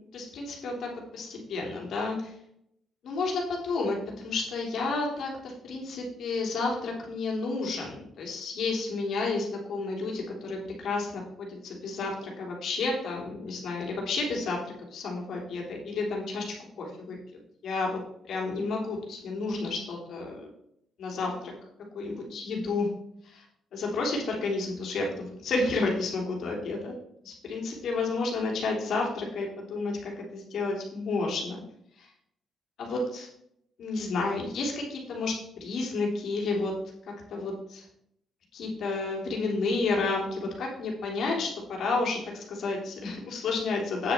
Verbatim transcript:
То есть, в принципе, вот так вот постепенно, да? Ну, можно подумать, потому что я так-то, в принципе, завтрак мне нужен. То есть есть у меня есть знакомые люди, которые прекрасно обходятся без завтрака вообще, там, не знаю, или вообще без завтрака до самого обеда, или там чашечку кофе выпьют. Я вот прям не могу, то есть мне нужно что-то на завтрак, какую-нибудь еду забросить в организм, потому что я потом функционировать не смогу до обеда. То есть, в принципе, возможно, начать с завтрака и подумать, как это сделать можно. А вот не знаю, есть какие-то, может, признаки или вот как-то вот какие-то временные рамки? Вот как мне понять, что пора уже, так сказать, усложнять задачу